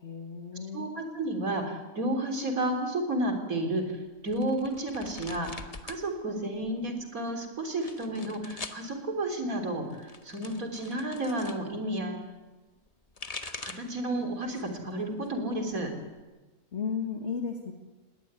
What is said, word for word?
正月には両端が細くなっている両口橋や家族全員で使う少し太めの家族橋など、その土地ならではの意味や形のお箸が使われることも多いです。うーん、いいですね。